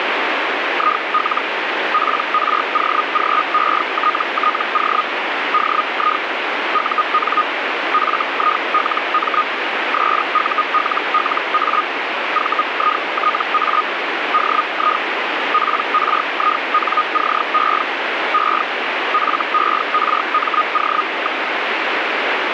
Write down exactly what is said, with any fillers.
(no speech)